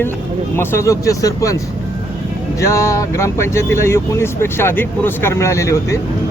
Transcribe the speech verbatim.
मसाजोगचे सरपंच ज्या ग्रामपंचायतीला एकोणीस पेक्षा अधिक पुरस्कार मिळालेले होते